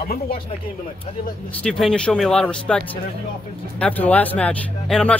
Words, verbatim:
I remember watching that game and like, how they letting this Steve Pena showed me a lot of respect after the last match, and I'm not